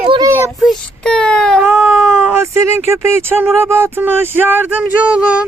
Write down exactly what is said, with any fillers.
Buraya yapıştı. Aa, Asel'in köpeği çamura batmış. Yardımcı olun.